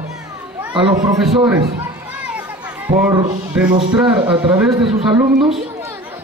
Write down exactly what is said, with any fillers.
a los profesores por demostrar a través de sus alumnos